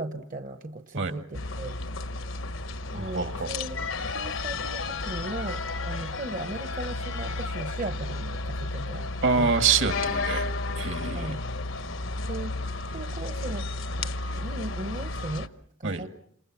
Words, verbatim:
アートみたいなのが結構続いてて、はい、で、それに入った時にも、あの今度アメリカのスーパー都市のシアトルに行かせてもらって、ああ、シアトルで、えー、そういう高校生のにねん生、はい、